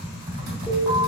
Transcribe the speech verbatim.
(no speech)